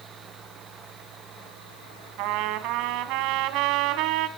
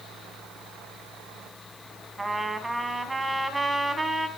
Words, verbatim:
(no speech)